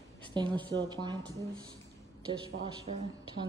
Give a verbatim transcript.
Stainless steel appliances, dishwasher, ton